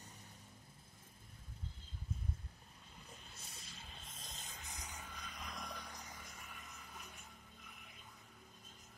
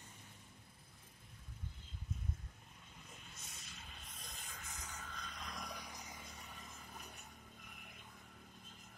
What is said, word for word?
(no speech)